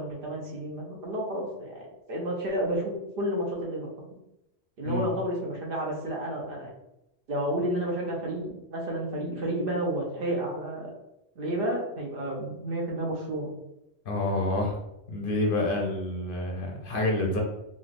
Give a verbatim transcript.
من تمن سنين مثلا، اللي هو خلاص يعني الماتشات بشوف كل ماتشات الليفر اللي هو يعتبر اسمي بشجعها. بس لا انا انا لو اقول ان انا بشجع فريق مثلا فريق فريق بقى واتحرق على ليه بقى هيبقى مية في المية برشلونة. اه دي بقى ال- الحاجة اللي